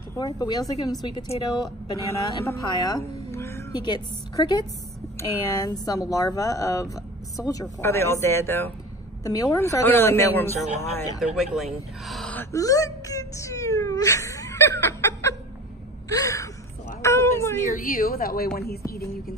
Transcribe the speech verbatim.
But we also give him sweet potato, banana, and papaya. He gets crickets and some larvae of soldier flies. Are they all dead though? The mealworms are oh, the no, only the mealworms are alive. Yeah. They're wiggling. Look at you. So I will oh put this near you. That way when he's eating, you can